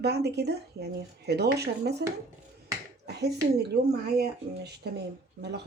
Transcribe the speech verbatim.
بعد كده يعني حداشر مثلا احس ان اليوم معايا مش تمام، ما